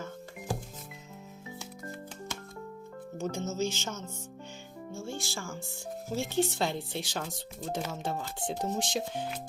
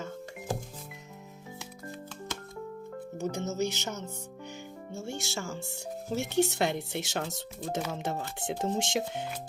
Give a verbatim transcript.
Буде новий шанс. Новий шанс. У якій сфері цей шанс буде вам даватися? Тому що